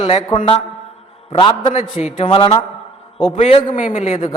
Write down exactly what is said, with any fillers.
లేకుండా ప్రార్థన చేయటం వలన ఉపయోగం ఏమీ లేదు.